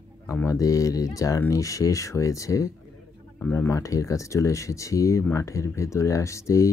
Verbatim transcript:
আমাদের জার্নি শেষ হয়েছে। আমরা মাঠের কাছে চলে এসেছি। মাঠের ভেতরে আসতেই